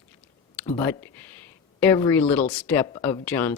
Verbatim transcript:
But every little step of John